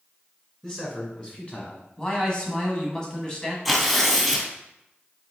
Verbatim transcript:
This effort was futile. Why I smile, you must understand.